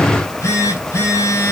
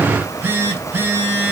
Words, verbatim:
(no speech)